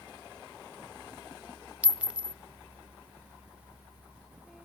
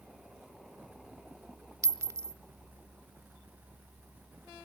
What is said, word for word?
(no speech)